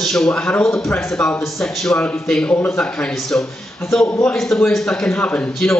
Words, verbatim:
show, I had all the press about the sexuality thing, all of that kind of stuff. I thought, what is the worst that can happen? Do you know?